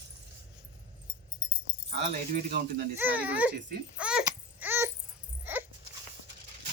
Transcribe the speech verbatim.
చాలా లైట్ వెయిట్గా ఉంటుందండి శారీ కూడా వచ్చేసి.